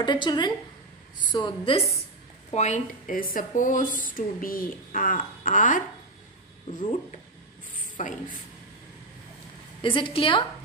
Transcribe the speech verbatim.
Got children? So this point is supposed to be uh, r root five. Is it clear?